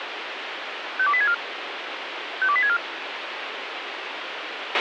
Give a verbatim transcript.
(no speech)